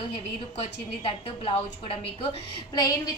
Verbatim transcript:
Heavy look వచ్చింది. That blouse కూడా మీకు ప్లెయిన్ విత్